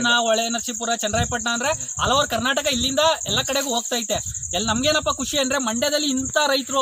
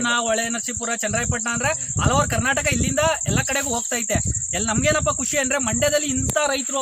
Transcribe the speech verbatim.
ಹೊಳೆ ನರಸೀಪುರ, ಚನ್ನರಾಯಪಟ್ಟಣ ಅಂದ್ರೆ all over Karnataka ಇಲ್ಲಿಂದ ಎಲ್ಲ ಕಡೆಗೂ ಹೋಗ್ತಾ ಐತೆ. ಎಲ್ಲಿ ನಮ್ಗೇನಪ್ಪ ಖುಷಿ ಅಂದ್ರೆ ಮಂಡ್ಯದಲ್ಲಿ ಇಂಥ ರೈತರು